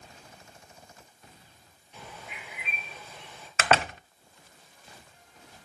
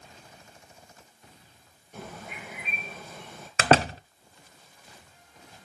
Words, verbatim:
(no speech)